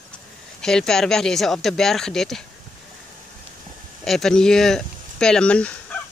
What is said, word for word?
Heel ver weg, deze op de berg dit. Even hier filmen.